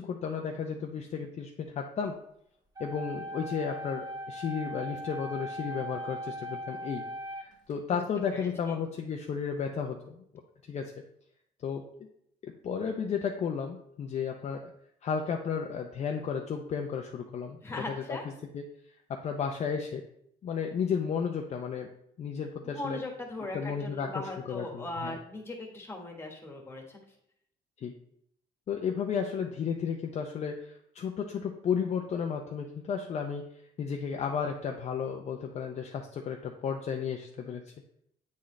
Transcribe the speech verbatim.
করতাম না। দেখা যেত বিশ থেকে ত্রিশ মিনিট হাঁটতাম এবং ওই যে আপনার সিঁড়ির বা লিফটের বদলে সিঁড়ি ব্যবহার করার চেষ্টা করতাম এই। তো তাতেও বুঝতে দেখা যেত পেরেছি। আমার হচ্ছে গিয়ে শরীরে ব্যথা হতো। ঠিক আছে? তো এরপরে আমি যেটা করলাম যে আপনার হালকা আপনার আ ধ্যান করা, যোগ ব্যায়াম করা শুরু করলাম। দেখা যেত আচ্ছা। অফিস থেকে আপনার বাসায় এসে মানে নিজের মনোযোগটা মানে নিজের প্রতি আসলে মনোযোগটা ধরে একটা রাখার মনোযোগ জন্য বা আকর্ষণ হয়তো করার জন্য আ হ্যাঁ, নিজেকে একটু সময় দেয়া শুরু করেছেন। ঠিক। তো এভাবেই আসলে ধীরে, ধীরে কিন্তু আসলে ছোট, ছোট পরিবর্তনের মাধ্যমে কিন্তু আসলে আমি নিজেকে আবার একটা ভালো বলতে পারেন যে স্বাস্থ্যকর একটা পর্যায়ে নিয়ে আসতে পেরেছি।